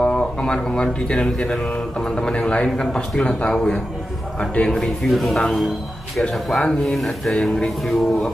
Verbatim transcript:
Kemarin-kemarin di channel-channel teman-teman yang lain kan pastilah tahu ya, ada yang review tentang biar sapu angin, ada yang review